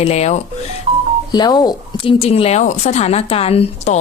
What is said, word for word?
แล้วแล้วจริงๆแล้วสถานการณ์ต่อ